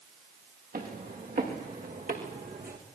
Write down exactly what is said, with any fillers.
(no speech)